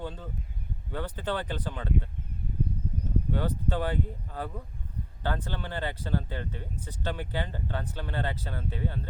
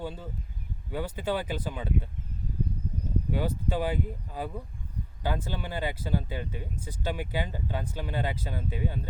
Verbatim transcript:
ಒಂದು ವ್ಯವಸ್ಥಿತವಾಗಿ ಕೆಲಸ ಮಾಡುತ್ತೆ. ವ್ಯವಸ್ಥಿತವಾಗಿ ಹಾಗೂ ಟ್ರಾನ್ಸ್ಲಮಿನರ್ ಆ್ಯಕ್ಷನ್ ಅಂತ ಹೇಳ್ತೀವಿ, ಸಿಸ್ಟಮಿಕ್ ಆ್ಯಂಡ್ ಟ್ರಾನ್ಸ್ಲಮಿನರ್ ಆ್ಯಕ್ಷನ್ ಅಂತೀವಿ. ಅಂದರೆ